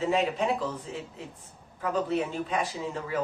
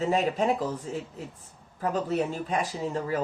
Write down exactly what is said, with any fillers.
The Knight of Pentacles, it, it's probably a new passion in the real